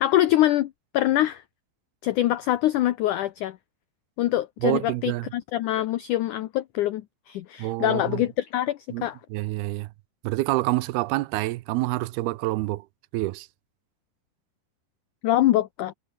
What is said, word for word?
Aku udah cuman pernah Jatim Park satu sama dua aja. Untuk Oh, Jatim Park tiga tiga. sama Museum Angkut belum. Nggak nggak Oh, begitu tertarik sih, Kak. ya ya ya. Berarti kalau kamu suka pantai, kamu harus coba ke Lombok, serius. Lombok, Kak.